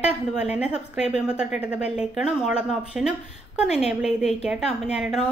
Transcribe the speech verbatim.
അതുപോലെ തന്നെ സബ്സ്ക്രൈബ് ചെയ്യുമ്പോൾ തൊട്ടടുത്ത ബെല്ലൈക്കണും ഓൾ എന്ന ഓപ്ഷനും ഒക്കെ ഒന്ന് എനേബിൾ ചെയ്ത് വയ്ക്കാം കേട്ടോ. അപ്പോൾ ഞാനിടണ